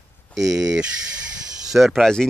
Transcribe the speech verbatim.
és surprise